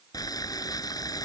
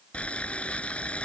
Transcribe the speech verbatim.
(no speech)